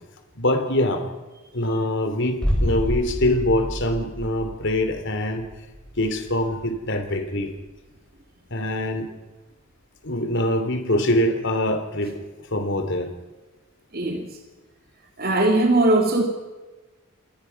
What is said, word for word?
But yeah, no, we no, we still bought some no, bread and cakes from his, that bakery, and no, we proceeded our trip from over there. Yes. I have also